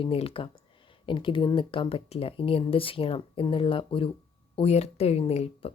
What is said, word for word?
എഴുന്നേൽക്കാം, എനിക്കിതിൽ നിൽക്കാൻ പറ്റില്ല, ഇനി എന്ത് ചെയ്യണം എന്നുള്ള ഒരു ഉയർത്തെഴുന്നേൽപ്പ്.